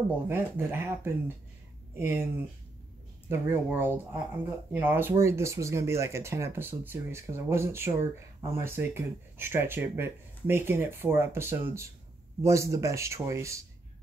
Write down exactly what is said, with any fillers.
terrible event that happened in the real world. I, I'm, you know, I was worried this was going to be like a ten episode series because I wasn't sure how much they could stretch it, but making it four episodes was the best choice.